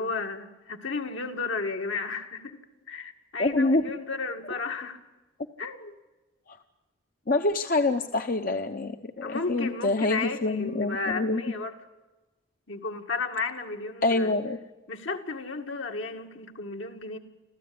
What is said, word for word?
actually million dollar ya gimana? أيضا مليون دولار بصراحة. ما فيش حاجة مستحيلة يعني ممكن أكيد ممكن هيجي في عادي يوم من نبقى الأيام. أغنياء برضه يكون فعلا معانا مليون دولار أيوة مش شرط مليون دولار يعني ممكن تكون مليون جنيه